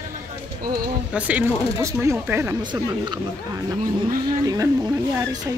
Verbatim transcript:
Oo. Kasi inuubos mo yung pera mo sa mga kamag-anak mo. Tingnan mo nangyari sa'yo.